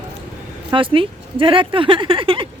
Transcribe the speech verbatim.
હસની જરાક તો